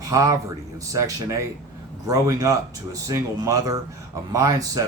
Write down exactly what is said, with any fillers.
poverty in Section eight, growing up to a single mother, a mindset